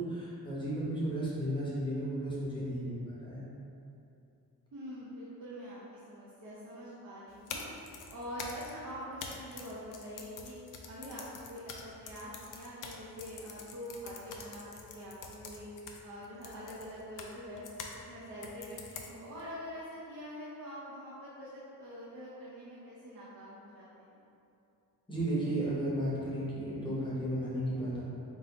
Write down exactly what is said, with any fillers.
अ, जीवन में जो रस मिलना चाहिए ना, वो रस मुझे नहीं मिल पा रहा है। हुँ, बिल्कुल मैं आपकी समस्या समझ पा रही हूँ। और अच्छा, आप मुझे ये और बताइए कि अभी आपने कोई ऐसा प्रयास किया है, जैसे अ, जो पार्टी बना सके आपको कोई अ, जो है अलग-अलग जो है उसमें सैलरी रखनी हो? और अगर ऐसा किया है तो आप वहाँ पर बचत अ, जो है करने में कैसे नाकाम हो जाते हैं? जी देखिए, अगर बात करें कि दो खाते बनाने की बात